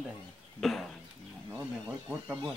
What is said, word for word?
đây nó mình mới cốt cả buồn